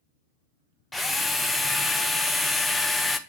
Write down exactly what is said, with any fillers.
(no speech)